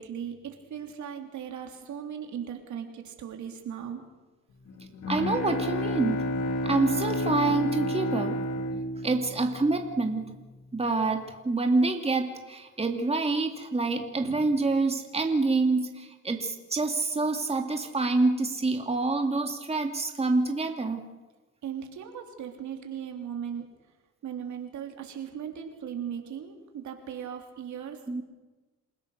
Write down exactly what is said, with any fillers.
Lately, it feels like there are so many interconnected stories now. I know what you mean. I'm still trying to keep up. It's a commitment. But when they get it right, like Avengers Endgames, it's just so satisfying to see all those threads come together. Endgame was definitely a moment, monumental achievement in filmmaking. The payoff years